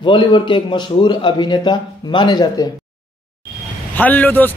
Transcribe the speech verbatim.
बॉलीवुड के एक मशहूर अभिनेता माने जाते हैं। हेलो दोस्तों